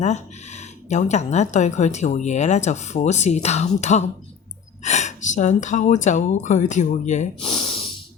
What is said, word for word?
咧，有人咧對佢條嘢咧就虎視眈眈，想偷走佢條嘢。